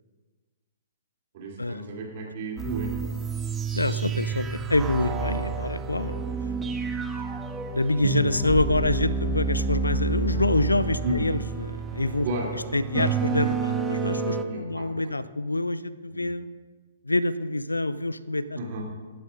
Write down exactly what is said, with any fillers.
Por isso vamos a ver como é que evolui, não é? Não, também é muito bem. A minha geração agora a gente, como é que as pessoas mais os jo- os jovens para eles evoluem, Claro. isto tem milhares de anos, as pessoas Hum, com ah, uma idade como eu, a gente vê, vê na televisão, vê os comentários. Aham.